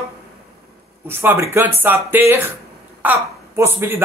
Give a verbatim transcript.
os fabricantes a ter a possibilidade